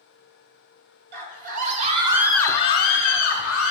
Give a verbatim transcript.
(no speech)